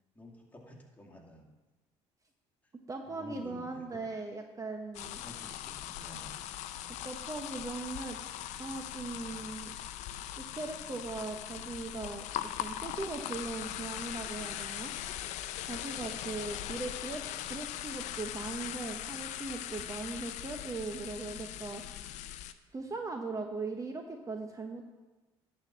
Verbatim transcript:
너무 답답해도 좀 하자. 답답하기도 한데 약간 답답하기도 한데 아좀 이 캐릭터가 자기가 약간 스스로 불러온 고향이라고 해야 되나? 자기가 그 불에 부딪힌 것도 많은데 사무친 것도 많은데 그래도 뭐라고 해야 될까 불쌍하더라고. 일이 이렇게까지 잘못